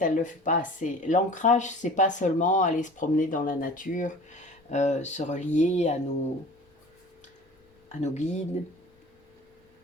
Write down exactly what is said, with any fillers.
elle le fait pas assez. L'ancrage, c'est pas seulement aller se promener dans la nature, euh, se relier à nos, à nos guides,